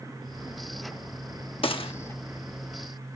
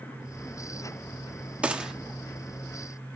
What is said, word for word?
(no speech)